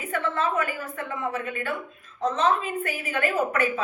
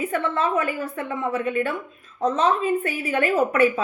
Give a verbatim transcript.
ஸல்லல்லாஹு அலைஹி வஸல்லம் அவர்களிடம் அல்லாஹ்வின் செய்திகளை ஒப்படைப்பார்.